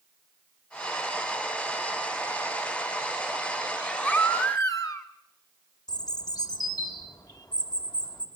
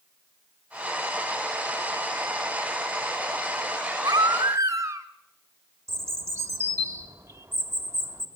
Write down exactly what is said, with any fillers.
(no speech)